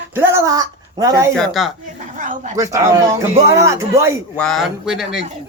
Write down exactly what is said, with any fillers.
Dalawa, ngapain yo? Questa among. Kebo na, keboy. Wan, kuwi nek ning